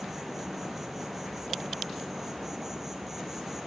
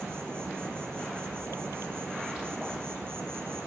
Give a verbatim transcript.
(no speech)